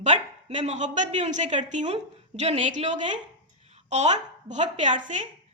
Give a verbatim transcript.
but मैं मोहब्बत भी उनसे करती हूँ जो नेक लोग हैं और बहुत प्यार से